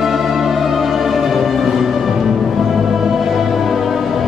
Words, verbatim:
(no speech)